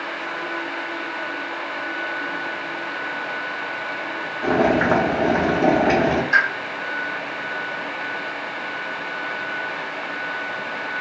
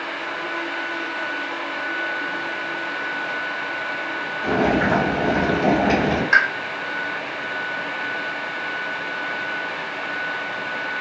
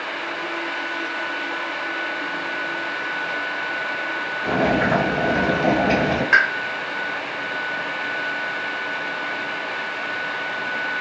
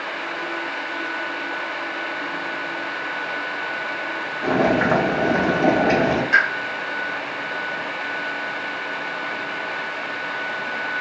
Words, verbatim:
(no speech)